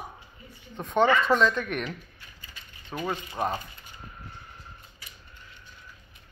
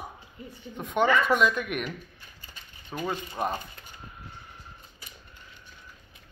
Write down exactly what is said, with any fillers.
Sofort auf Toilette gehen. So ist brav.